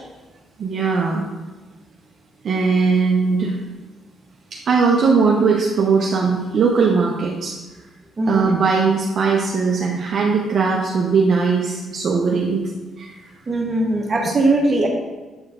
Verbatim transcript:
Yeah, and I also want to explore some local markets. Uh, Mm-hmm. buying spices and handicrafts would be nice sovereigns. Mm-hmm. Absolutely.